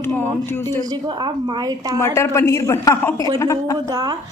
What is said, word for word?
mom Tuesday को आप मटर पनीर बनाओ बनोगा